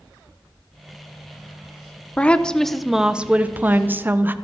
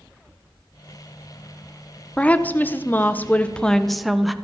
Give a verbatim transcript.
Perhaps Missus Moss would have planned some